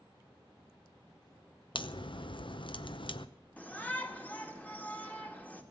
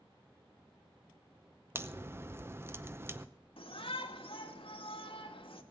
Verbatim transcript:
(no speech)